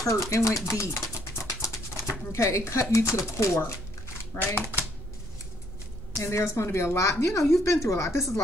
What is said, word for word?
hurt and went deep. Okay, it cut you to the core, right? And there's going to be a lot, you know, you've been through a lot. This is like